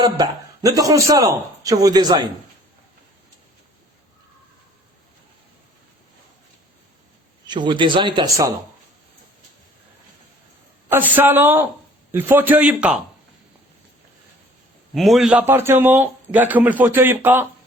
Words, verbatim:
ربع ندخل الصالون شوفوا ديزاين. شوفوا ديزاين تاع الصالون. الصالون الفوتو يبقى، مول لابارتمون قالكم الفوتو يبقى